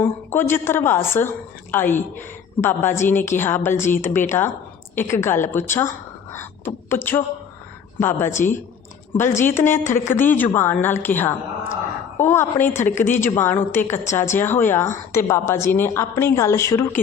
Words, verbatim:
ਕੁਝ ਧਰਵਾਸ ਆਈ। ਬਾਬਾ ਜੀ ਨੇ ਕਿਹਾ, ਬਲਜੀਤ ਬੇਟਾ ਇੱਕ ਗੱਲ ਪੁੱਛਾਂ? ਪੁੱਛੋ ਬਾਬਾ ਜੀ। ਬਲਜੀਤ ਨੇ ਥਿੜਕਦੀ ਜ਼ੁਬਾਨ ਨਾਲ ਕਿਹਾ। ਉਹ ਆਪਣੀ ਥਿੜਕਦੀ ਜ਼ੁਬਾਨ ਉੱਤੇ ਕੱਚਾ ਜਿਹਾ ਹੋਇਆ ਅਤੇ ਬਾਬਾ ਜੀ ਨੇ ਆਪਣੀ ਗੱਲ ਸ਼ੁਰੂ ਕੀਤੀ।